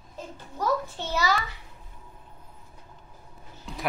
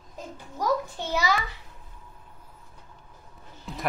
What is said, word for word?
It broke here.